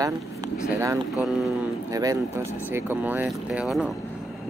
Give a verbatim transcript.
¿Serán con eventos así como este o no?